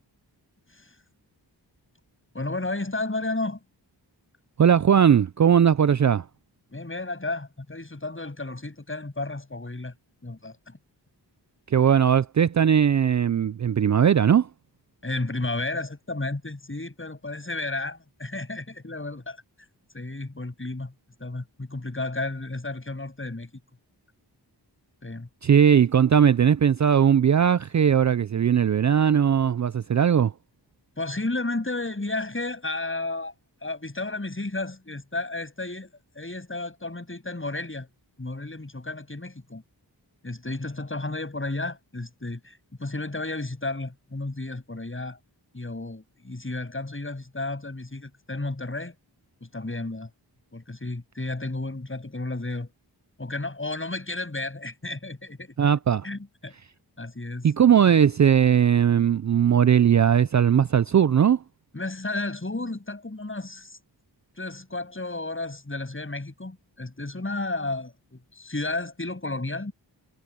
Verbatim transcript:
Bueno, bueno, ahí estás, Mariano. Hola Juan, ¿cómo andas por allá? Bien, bien, acá, acá disfrutando del calorcito acá en Parras, Coahuila. De verdad. Qué bueno, ustedes están en, en primavera, ¿no? En primavera, exactamente, sí, pero parece verano, la verdad. Sí, por el clima. Está muy complicado acá en esta región norte de México. Sí. Che, y contame, ¿tenés pensado algún viaje ahora que se viene el verano? ¿Vas a hacer algo? Posiblemente viaje a, a visitar a mis hijas. Está, está, ella está actualmente ahorita en Morelia, Morelia, Michoacán, aquí en México. Este, ahorita está trabajando ella por allá, este, y posiblemente vaya a visitarla unos días por allá, y, o- y si alcanzo a ir a visitar a otra de mis hijas que está en Monterrey, pues también, ¿verdad? Porque sí, sí, ya tengo buen rato que no las veo, o que no, o no me quieren ver. Apa. Así ¿Y es. cómo es eh, Morelia? Es al, más al sur, ¿no? Me sale al sur, está como unas tres, cuatro horas de la Ciudad de México. Este es una ciudad de estilo colonial.